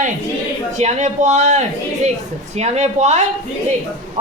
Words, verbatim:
छियानवे point six छियानवे point six